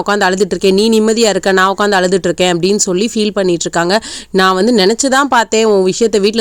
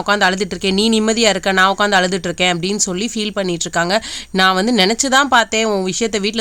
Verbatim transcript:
உட்காந்து அழுதுட்டு இருக்கேன், நீ நிம்மதியாக இருக்க, நான் உட்காந்து அழுதுட்டு இருக்கேன் அப்படின்னு சொல்லி ஃபீல் பண்ணிட்டு இருக்காங்க. நான் வந்து நினச்சி தான் பார்த்தேன் உன் விஷயத்தை வீட்டில்